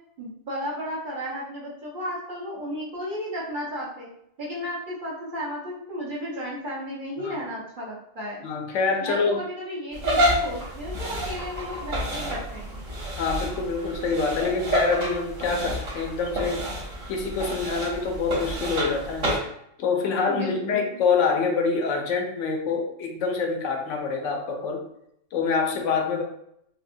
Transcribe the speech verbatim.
बड़ा बड़ा करा है अपने बच्चों को, आजकल वो उन्हीं को ही नहीं रखना चाहते। लेकिन मैं आपकी इस बात से सहमत हूँ, क्योंकि मुझे भी जॉइंट फैमिली में ही हाँ। रहना अच्छा लगता है। हाँ खैर मैं तो चलो। कभी कभी ये चीज भी सोचती हूँ कि अकेले में लोग रहते ही रहते हैं। हाँ बिल्कुल बिल्कुल सही बात है, लेकिन खैर अभी हम क्या कर सकते हैं, एकदम से किसी को समझाना भी तो बहुत मुश्किल हो जाता है। तो फिलहाल मुझे ना बिल्कुल। एक कॉल आ रही है बड़ी अर्जेंट, मेरे को एकदम से अभी काटना पड़ेगा आपका कॉल। तो मैं आपसे बाद में